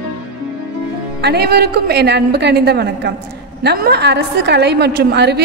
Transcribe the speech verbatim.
அனைவருக்கும் என் அன்பு கனிந்த வணக்கம். நம்ம அரசு கலை மற்றும் அறிவியல்